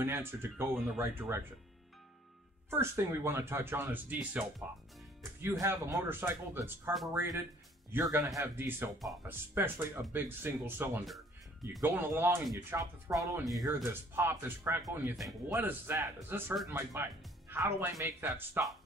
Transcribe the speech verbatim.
an answer to go in the right direction. First thing we want to touch on is D-cell pop. If you have a motorcycle that's carbureted, you're going to have D-cell pop, especially a big single cylinder. You're going along and you chop the throttle and you hear this pop, this crackle, and you think, what is that? Is this hurting my bike? How do I make that stop?